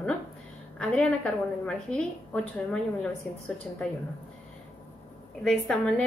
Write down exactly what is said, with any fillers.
¿no? Adriana Carbonell Margilí, ocho de mayo de mil novecientos ochenta y uno. De esta manera